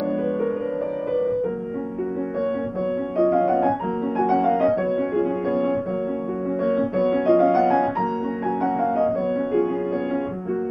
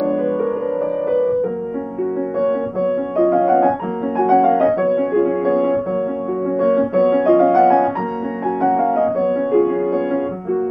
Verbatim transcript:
(no speech)